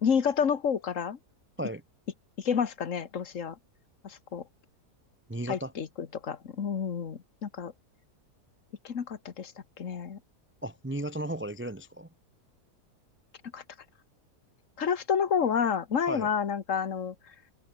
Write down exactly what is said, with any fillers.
新潟の方からい、はい。い、行けますかね、ロシア。あそこ、新潟。入っていくとか。うん。なんか、行けなかったでしたっけね。あ、新潟の方から行けるんですか？行けなかったかな。樺太の方は、前はい。はなんかあの、